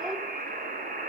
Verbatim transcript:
(no speech)